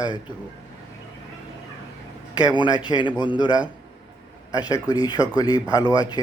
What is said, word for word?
কেমন আছেন বন্ধুরা? আশা করি সকলেই ভালো আছেন।